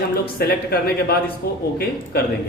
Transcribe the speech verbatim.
हम लोग सेलेक्ट करने के बाद इसको ओके कर देंगे।